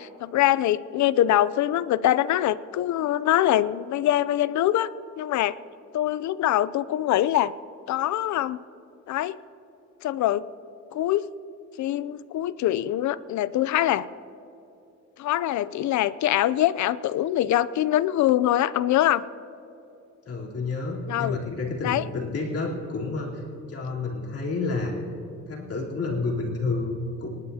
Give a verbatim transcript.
Thật ra thì ngay từ đầu phim á, người ta đã nói là cứ nói là Maya Maya nước á, nhưng mà tôi lúc đầu tôi cũng nghĩ là có không đấy, xong rồi cuối phim cuối truyện á, là tôi thấy là hóa ra là chỉ là cái ảo giác ảo tưởng thì do cái nến hương thôi á, ông nhớ không? Ừ, tôi nhớ, nhưng Ừ, mà thiệt ra cái tình đấy. tình tiết đó cũng ờ, cho mình thấy là thám tử cũng là một người bình thường, cũng